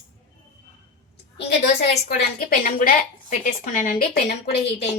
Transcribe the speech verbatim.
ఇంకా దోశ వేసుకోవడానికి పెనం కూడా పెట్టేసుకున్నానండి. పెనం కూడా హీట్ అయింది.